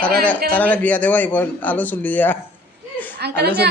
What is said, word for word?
তারা তারা বিয়া দেওয়া এবার আলো চলিয়া